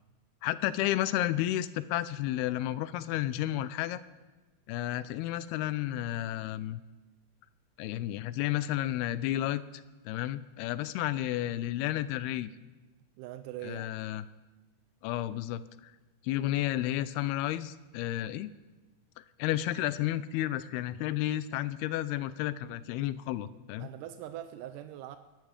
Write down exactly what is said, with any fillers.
حتى تلاقي مثلا البلاي ليست بتاعتي في ال- لما بروح مثلا الجيم ولا حاجه، آه، هتلاقيني مثلا، آم، يعني هتلاقي مثلا داي لايت، تمام، آه، بسمع ل- للانا ديل ري. لا انت رايق يعني. اه. آه، بالظبط. في اغنيه اللي هي سامرايز، آه ايه انا مش فاكر اساميهم كتير، بس يعني هتلاقي بلاي ليست عندي كده زي ما قلت لك، انا هتلاقيني مخلط، فاهم. انا بسمع بقى في الاغاني العربي